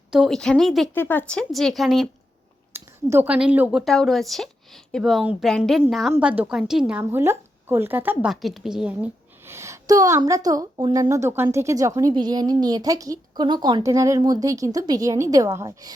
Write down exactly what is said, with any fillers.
তো এখানেই দেখতে পাচ্ছেন যে এখানে দোকানের লোগোটাও রয়েছে এবং ব্র্যান্ডের নাম বা দোকানটির নাম হলো কলকাতা বাকেট বিরিয়ানি। তো আমরা তো অন্যান্য দোকান থেকে যখনই বিরিয়ানি নিয়ে থাকি কোনো কন্টেনারের মধ্যেই কিন্তু বিরিয়ানি দেওয়া হয়,